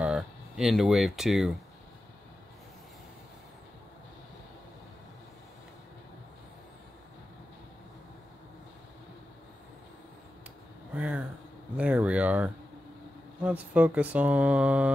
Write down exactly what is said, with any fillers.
are into wave two. Where? There we are. Let's focus on